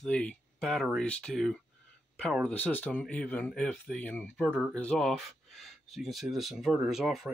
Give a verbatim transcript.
the batteries to power the system even if the inverter is off. So you can see this inverter is off right